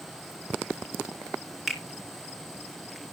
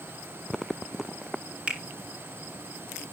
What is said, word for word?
(no speech)